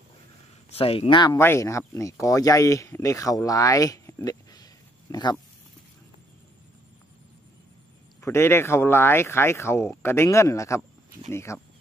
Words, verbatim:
ใส่ง่ามไว้นะครับนี่กอใหญ่ได้เข่าหลายนะครับผู้ใดได้เข่าหลายขายเข่าก็ได้เงินแหละครับนี่ครับ